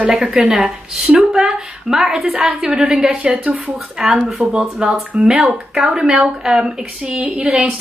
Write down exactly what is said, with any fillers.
lekker kunnen snoepen. Maar het is eigenlijk de bedoeling dat je toevoegt aan bijvoorbeeld wat melk, koude melk. Um, ik zie iedereen